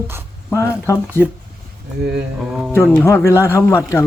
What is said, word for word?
มาทำจิตจนฮอดเวลาทำวัดกัน